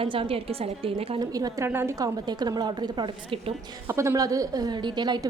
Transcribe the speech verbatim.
അഞ്ചാം തീയതി ആയിരിക്കും സെലക്ട് ചെയ്യുന്നത്. കാരണം ഇരുപത്തിരണ്ടാം തീയതി ആകുമ്പോഴത്തേക്ക് നമ്മൾ ഓർഡർ ചെയ്ത പ്രോഡക്റ്റ്സ് കിട്ടും. അപ്പോൾ നമ്മളത് ഡീറ്റെയിൽ ആയിട്ട്